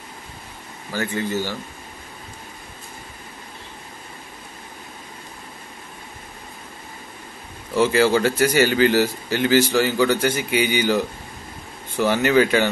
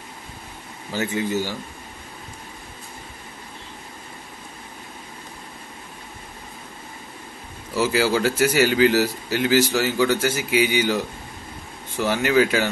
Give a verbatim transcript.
मैंने क्लिक दिया था। ఓకే, ఒకటి వచ్చేసి ఎల్బీలో ఎల్బీస్లో, ఇంకోటి వచ్చేసి కేజీలో. సో అన్నీ పెట్టాడు.